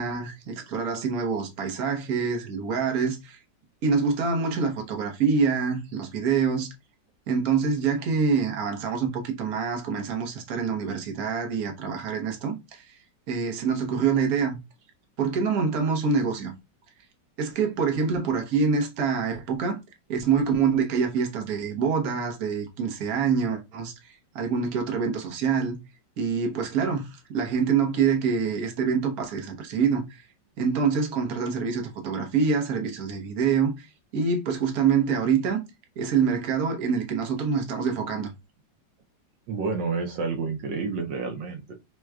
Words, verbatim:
explorar así nuevos paisajes, lugares, y nos gustaba mucho la fotografía, los videos. Entonces, ya que avanzamos un poquito más, comenzamos a estar en la universidad y a trabajar en esto, eh, se nos ocurrió la idea, ¿por qué no montamos un negocio? Es que, por ejemplo, por aquí en esta época es muy común de que haya fiestas de bodas, de quince años, algún que otro evento social, y pues claro, la gente no quiere que este evento pase desapercibido. Entonces contratan servicios de fotografía, servicios de video, y pues justamente ahorita es el mercado en el que nosotros nos estamos enfocando. Bueno, es algo increíble realmente.